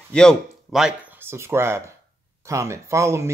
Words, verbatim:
Yo, like, subscribe, comment, follow me.